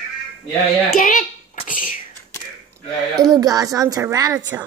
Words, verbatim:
Yeah, yeah. Get it? Yeah, yeah. Hey, guys, I'm Tyranitar.